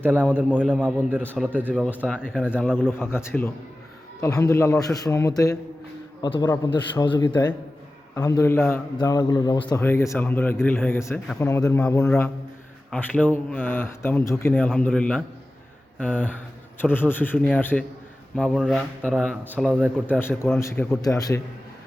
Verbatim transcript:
তাহলে আমাদের মহিলা মা বোনদের সলাতের যে ব্যবস্থা, এখানে জানলাগুলো ফাঁকা ছিল। তো আলহামদুলিল্লাহ আল্লাহর অশেষ রহমতে অতঃপর আপনাদের সহযোগিতায় আলহামদুলিল্লাহ জানালাগুলোর ব্যবস্থা হয়ে গেছে, আলহামদুলিল্লাহ গ্রিল হয়ে গেছে। এখন আমাদের মা বোনরা আসলেও তেমন ঝুঁকি নেই আলহামদুলিল্লাহ। ছোটো ছোটো শিশু নিয়ে আসে মা বোনরা, তারা সালাত আদায় করতে আসে, কোরআন শিক্ষা করতে আসে।